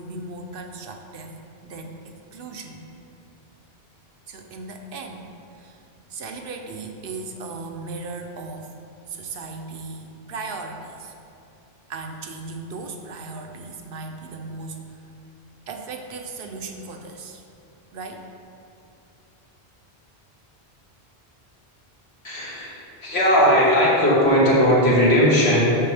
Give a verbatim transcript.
be more constructive than exclusion. So in the end, celebrity is a mirror of society priorities, and changing those priorities might be the most effective solution for this, right? Yeah, I like your point about the redemption.